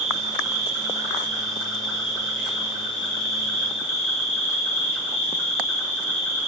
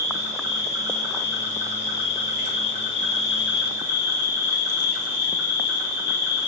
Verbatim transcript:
(no speech)